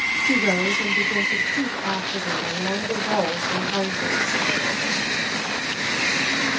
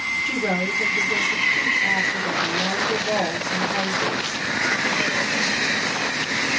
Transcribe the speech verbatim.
To those and begin to creep after them around the walls and houses.